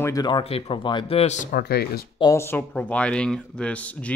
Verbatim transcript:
Not only did R K provide this, R K is also providing this G